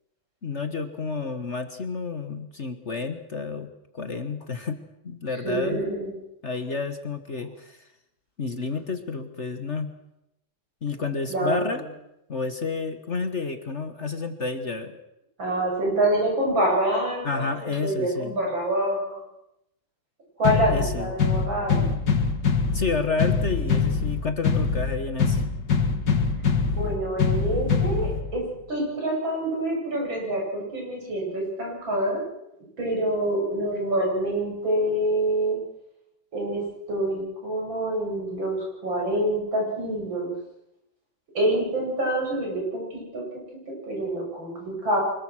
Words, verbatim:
No, yo como máximo cincuenta o cuarenta. La verdad, ahí ya es como que mis límites, pero pues no. Y cuando es barra, o ese, ¿cómo es el de que uno hace sentadilla? Ah, sentadilla con barra, Ajá, eso sentadilla con sí. barra abajo. ¿Cuál haces? La Ese. de barra alta. Sí, barra alta y ese sí. ¿Cuánto le colocas ahí en ese? Bueno, en ese estoy tratando de progresar porque me siento estancada, pero normalmente estoy como en los cuarenta kilos. He intentado subirle poquito a poquito, pero no complicado.